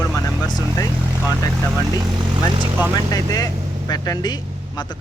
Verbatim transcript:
మా నెంబర్స్ ఉంటాయి, కాంటాక్ట్ అవ్వండి. మంచి కామెంట్ అయితే పెట్టండి. మాతో